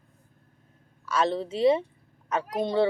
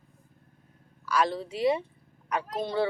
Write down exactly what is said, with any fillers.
আলু দিয়ে আর কুমড়োর